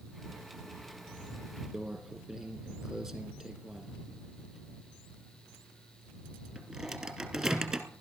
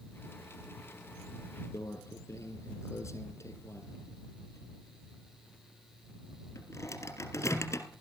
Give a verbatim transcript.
Door opening and closing, take one.